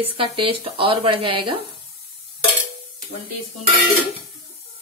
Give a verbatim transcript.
इसका टेस्ट और बढ़ जाएगा। One teaspoon